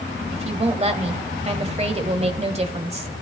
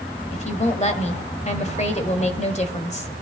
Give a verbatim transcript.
If you won't let me, I am afraid it will make no difference.